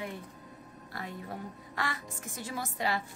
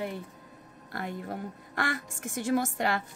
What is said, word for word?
Aí, vamos... Ah, esqueci de mostrar.